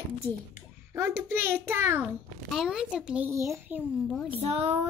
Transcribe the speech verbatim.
D. I want to play a town. I want to play a human body. So